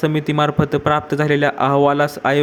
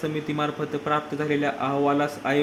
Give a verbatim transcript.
समितीमार्फत प्राप्त झालेल्या अहवालास आयोग